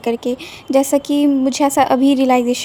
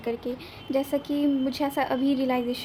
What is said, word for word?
करके, जैसा कि मुझे ऐसा अभी रियलाइजेशन